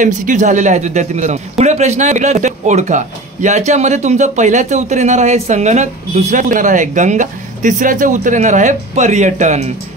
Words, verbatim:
MCQ झालेले आहेत विद्यार्थी मित्रांनो. पुढे प्रश्न आहे वेगळा घटक ओळखा. याच्यामध्ये तुमचं पहिल्याचं उत्तर येणार आहे संगणक, दुसऱ्याचं येणार आहे गंगा, तिसऱ्याचं उत्तर येणार आहे पर्यटन.